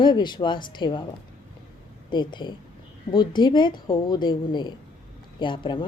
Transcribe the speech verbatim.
विश्वास ठेवावा. तेथे बुद्धिभेद होऊ देऊ नये. याप्रमाणे